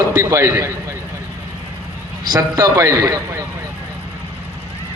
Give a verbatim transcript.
पाहिजे, सत्ता पाहिजे.